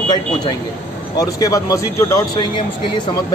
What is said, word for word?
Guide पहुँचाएंगे। और उसके बाद मजीद जो डाउट्स रहेंगे हम उसके लिए समझ